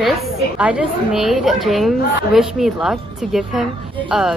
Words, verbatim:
Chris, I just made James wish me luck to give him a